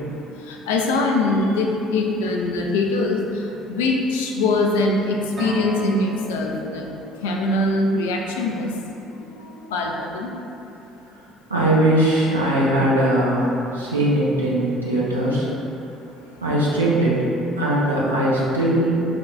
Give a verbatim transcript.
I saw in the, it in the theaters, which was an experience in itself. The communal reaction was palpable. I wish I had uh, seen it in theaters. I streamed it, and uh, I still